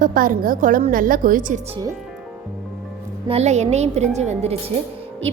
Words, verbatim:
இப்போ பாருங்கள் குழம்பு நல்லா கொதிச்சிருச்சு, நல்லா எண்ணெயும் பிரிஞ்சு வந்துடுச்சு.